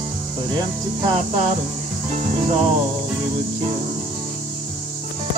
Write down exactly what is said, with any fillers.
but empty pop bottles was all we would kill.